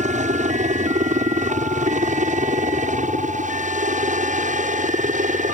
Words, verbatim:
(no speech)